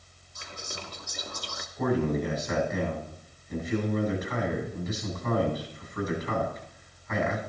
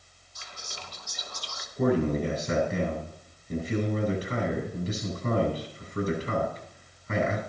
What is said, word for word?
Accordingly I sat down, and feeling rather tired and disinclined for further talk, I